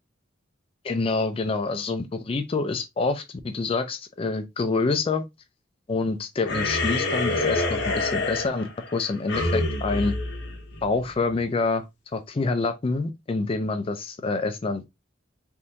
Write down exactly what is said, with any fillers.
Genau, genau. Also so ein Burrito ist oft, wie du sagst, äh, größer und der umschließt dann das Essen noch ein bisschen besser. Ein Taco ist im Endeffekt ein bauförmiger Tortilla-Lappen, in dem man das äh, Essen dann